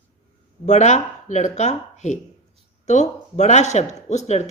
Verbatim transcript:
बड़ा लड़का है। तो बड़ा शब्द उस लड़के